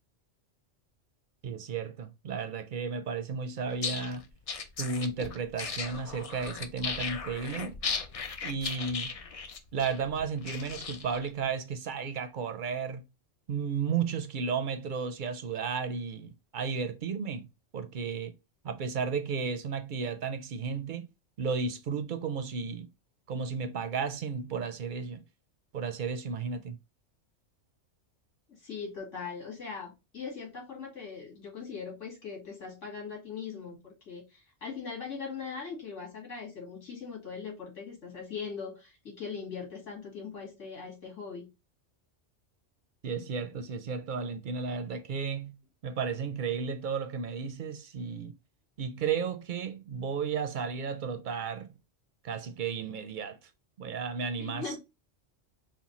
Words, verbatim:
Sí, es cierto. La verdad que me parece muy sabia tu interpretación acerca de ese tema tan increíble. Y la verdad me voy a sentir menos culpable cada vez que salga a correr muchos kilómetros y a sudar y a divertirme, porque a pesar de que es una actividad tan exigente, lo disfruto como si, como si me pagasen por hacer ello, por hacer eso, imagínate. Sí, total. O sea, y de cierta forma te, yo considero pues que te estás pagando a ti mismo, porque al final va a llegar una edad en que vas a agradecer muchísimo todo el deporte que estás haciendo y que le inviertes tanto tiempo a este, a este hobby. Sí, es cierto, sí es cierto, Valentina. La verdad que me parece increíble todo lo que me dices y, y creo que voy a salir a trotar casi que de inmediato. Voy a, ¿me animas?